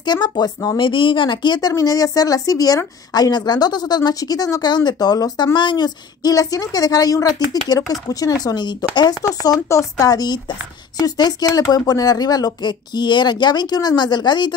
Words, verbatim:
esquema, pues no me digan. Aquí ya terminé de hacerlas. Si vieron, hay unas grandotas, otras más chiquitas, no quedaron de todos los tamaños. Y las tienen que dejar ahí un ratito y quiero que escuchen el sonidito. Estos son tostaditas. Si ustedes quieren, le pueden poner arriba lo que quieran. Ya ven que unas más delgaditas,